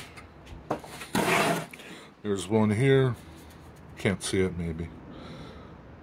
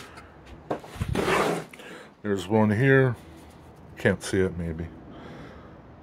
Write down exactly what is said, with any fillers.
There's one here. Can't see it maybe.